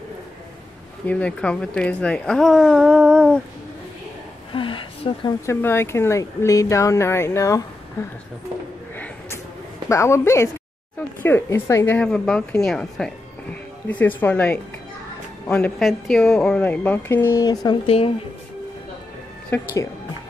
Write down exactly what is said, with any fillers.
Give the comforter. It's like, ah, so comfortable. I can like lay down right now. But our bed is so cute. It's like they have a balcony outside. This is for like on the patio or like balcony or something. So cute.